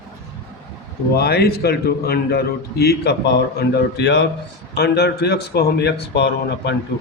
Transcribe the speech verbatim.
Y is equal to under root ई का power under root x, under root x को हम x power one upon to